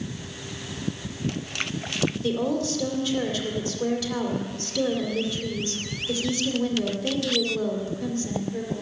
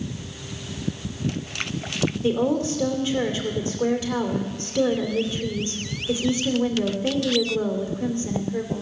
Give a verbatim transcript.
The old stone church with its square tower stood amid trees, its eastern window faintly aglow with crimson and purple.